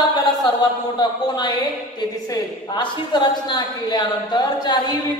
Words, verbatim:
आपल्याला सर्वात मोठा कोण आहे ते दिसेल. अशीच रचना केल्यानंतर चारही